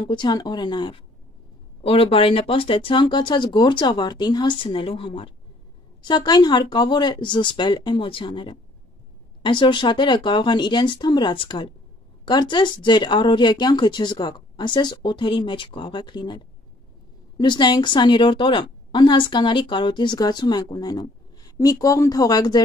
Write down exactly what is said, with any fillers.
Ցանկության օր է նաև։ Օրը բարենպաստ է ցանկացած գործ ավարտին հասցնելու համար, սակայն հարկավոր է զսպել էմոցիաները։ Այսօր շատերը կարող են իրենց թմրած գալ, կարծես ձեր առօրյա կյանքը չզգաք, ասես օթերի մեջ կարող եք լինել։ Լուսնային քսաներորդ օրը անհասկանալի կարոտի զգացում ենք ունենում։ Մի կողմ թողեք ձեր